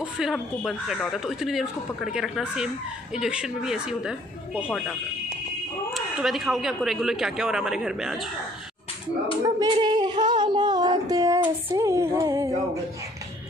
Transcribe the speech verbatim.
तो फिर हमको बंद करना होता है, तो इतनी देर उसको पकड़ के रखना। सेम इंजेक्शन में भी ऐसे ही होता है, बहुत टफ। तो मैं दिखाऊंगी आपको रेगुलर क्या क्या हो रहा है हमारे घर में आज। मेरे हालात ऐसे हैं